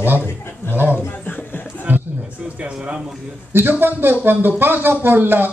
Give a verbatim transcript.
Alabe, alabe. Y yo cuando, cuando paso por la